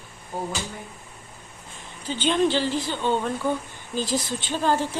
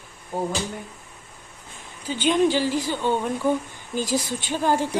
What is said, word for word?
Oven में। तो जी हम जल्दी से ओवन को नीचे स्विच लगा देते हैं।